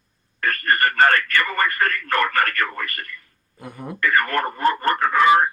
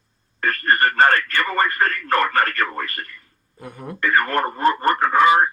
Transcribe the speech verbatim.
Is, is it not a giveaway city? No, it's not a giveaway city. Mm-hmm. If you want to work, work and earn,